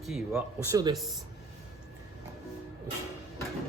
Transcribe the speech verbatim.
キーはお塩です。